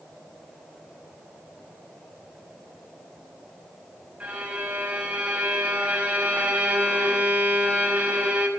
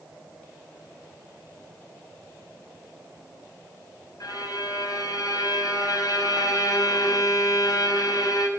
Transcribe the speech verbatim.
(no speech)